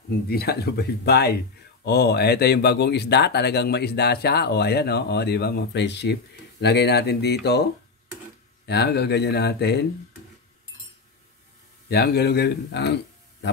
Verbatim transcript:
Hindi na lubaybay. Oh, eto yung bagong isda. Talagang maisda siya. Oh, ayan oh. Oh, di ba? Mga friendship. Lagay natin dito. Yan, gaganyan natin. Yan, gano'n, gano'n.